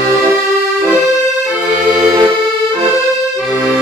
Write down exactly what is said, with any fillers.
(no speech)